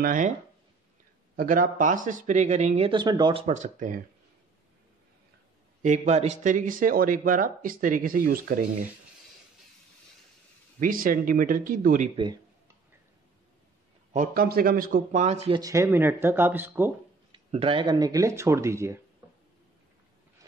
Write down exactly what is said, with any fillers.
है। अगर आप पास से स्प्रे करेंगे तो इसमें डॉट्स पड़ सकते हैं। एक बार इस तरीके से और एक बार आप इस तरीके से यूज़ करेंगे बीस सेंटीमीटर की दूरी पे, और कम से कम इसको पाँच या छः मिनट तक आप इसको ड्राई करने के लिए छोड़ दीजिए।